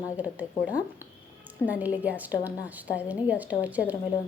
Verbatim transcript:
ಚೆನ್ನಾಗಿರುತ್ತೆ ಕೂಡ. ನಾನಿಲ್ಲಿ ಗ್ಯಾಸ್ ಸ್ಟವನ್ನು ಹಚ್ತಾ ಇದ್ದೀನಿ. ಗ್ಯಾಸ್ ಸ್ಟವ್ ಹಚ್ಚಿ ಅದರ ಮೇಲೆ ಒಂದು